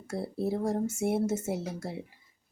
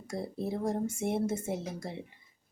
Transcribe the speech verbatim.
இருவரும் சேர்ந்து செல்லுங்கள்